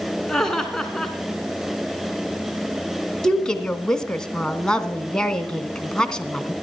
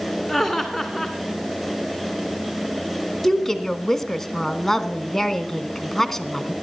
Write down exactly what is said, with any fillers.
Do give your whiskers for a lovely variegated complexion like